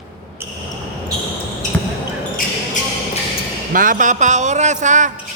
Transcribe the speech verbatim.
Mahaba pa oras ha.